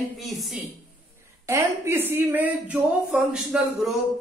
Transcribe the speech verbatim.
NPC NPC में जो functional group